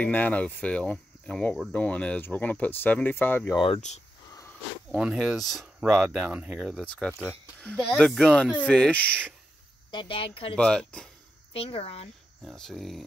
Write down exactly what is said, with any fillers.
nano fill, and what we're doing is we're going to put seventy-five yards on his rod down here that's got the the, the gunfish that Dad cut his but, finger on. Yeah, see,